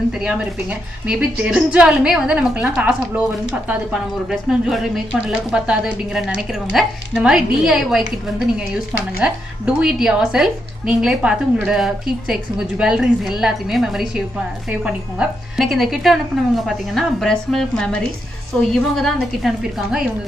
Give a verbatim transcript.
தெரியாம இருப்பீங்க. மேபி தெரிஞ்சாலுமே வந்து நமக்கெல்லாம் காசு அவ்வளோ வந்து பத்தாதுப்பா, நம்ம ஒரு பிரஸ்மெண்ட் ஜுவல்லரி மேக் பண்ற அளவுக்கு பத்தாது அப்படிங்கிற நினைக்கிறவங்க இந்த மாதிரி டிஐஒய் கிட் வந்து நீங்க யூஸ் பண்ணுங்க. Do it your self. நீங்களே பார்த்து உங்களோட கீப் சேக்ஸ் உங்க ஜுவல்லரிஸ் எல்லாத்தையுமே மெமரி சேவ் சேவ் பண்ணிக்கோங்க. எனக்கு இந்த கிட் அனுப்புனவங்க பாத்தீங்கன்னா பிரஸ்ட் மில்க் மெமரிஸ். ஸோ இவங்க தான் அந்த கிட் அனுப்பியிருக்காங்க. இவங்க